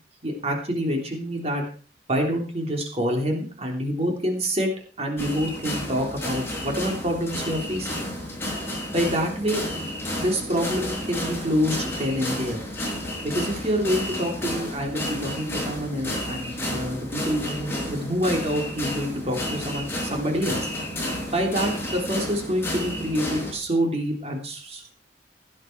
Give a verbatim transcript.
He actually mentioned me that why don't you just call him and you both can sit and you both can talk about whatever problems you are facing. By that way, this problem can be closed then and there. Because if you are going to talk to me, I will be talking to someone else, and uh, the people who- with whom I talk, he is going to talk to someone somebody else. By that, the fuss is going to be created so deep and s-